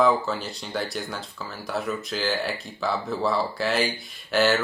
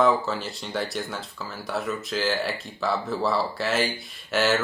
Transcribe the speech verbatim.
Koniecznie dajcie znać w komentarzu, czy ekipa była ok.